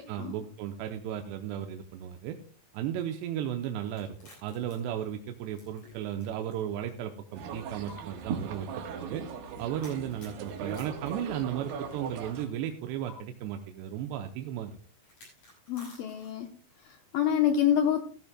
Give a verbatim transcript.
ஆ book count ஹரித்வார்லருந்து அவரு இது பண்ணுவாரு. அந்த விஷயங்கள் வந்து நல்லா இருக்கும். அதுல வந்து அவர் விக்கக்கூடிய பொருட்கள வந்து அவர் ஒரு வலைத்தள பக்கம் இ-காமர்ஸ் மாரி தான் அவரும் வச்சிருப்பாரு. அவரு வந்து நல்லா குடுப்பாரு. ஆனா தமிழ்ல அந்த மாரி புத்தகங்கள் வந்து விலை குறைவா கிடைக்க மாட்டேங்குது. ரொம்ப அதிகமா இருக்கு. ஓகே. ஆனா எனக்கு இந்த புக்